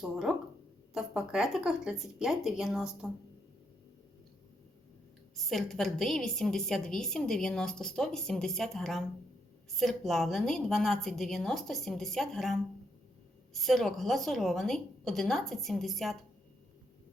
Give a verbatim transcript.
сорок та в пакетиках тридцять п'ять дев'яносто. Сир твердий вісімдесят вісім дев'яносто сто вісімдесят грам. Сир плавлений дванадцять дев'яносто сімдесят грам. Сирок глазурований одинадцять сімдесят.